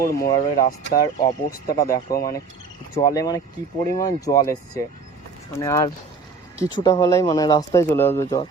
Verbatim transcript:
মোরারই রাস্তার অবস্থাটা দেখো, মানে জলে মানে কি পরিমাণ জল এসছে, মানে আর কিছুটা হলেই মানে রাস্তায় চলে আসবে জল।